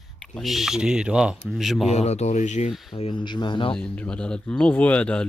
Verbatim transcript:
شتي ها النجمه يلا دوريجين هاي النجمه هنا هاي النجمه هذا النوفو هذا